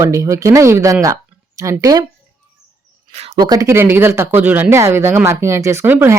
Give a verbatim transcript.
ఓకేనా. ఈ విధంగా అంటే ఒకటికి రెండు గీతలు తక్కువ చూడండి, ఆ విధంగా మార్కింగ్ చేసుకొని ఇప్పుడు